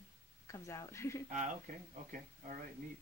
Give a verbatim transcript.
comes out. Ah, okay, okay, all right, neat.